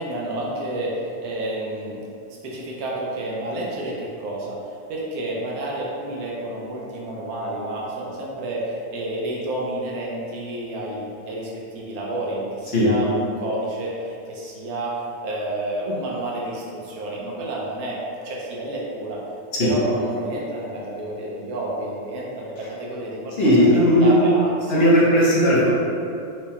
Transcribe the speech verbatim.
Mi hanno anche ehm, specificato che ma leggere che cosa? Perché magari alcuni leggono molti manuali, ma sono sempre eh, dei tomi inerenti ai, ai rispettivi lavori, che sia Sì. un codice, che sia eh, un manuale di istruzioni, ma quella non è, cioè sì, è lettura, però Sì. non rientra nella categoria degli hobby, rientra nella categoria di qualcosa Sì, che ti dà non la relax. mia perplessità è